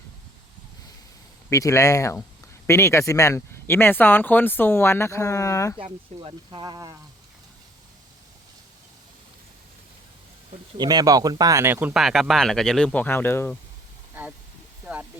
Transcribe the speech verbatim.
ปีที่แล้วปีนี้กับซีแมนอีแม่สอนคนสวนนะคะจำสวนค่ะอีแม่บอกคุณป้าเนี่ยคุณป้ากลับบ้านแล้วก็จะลืมพวกเฮาเด้อสวัสดี